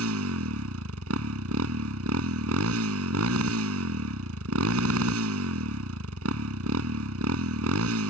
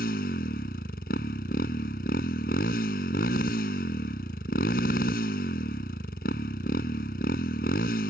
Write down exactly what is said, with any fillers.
(no speech)